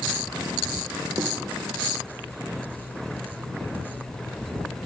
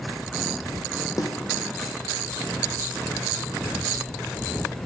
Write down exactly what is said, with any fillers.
(no speech)